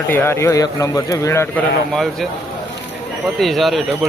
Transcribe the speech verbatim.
હારીઓ એક નંબર છે, વીણાટ કરેલો માલ છે, પતિ સારી ડબલ